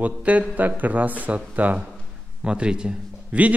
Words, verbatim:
Вот это красота! Смотрите. Видите?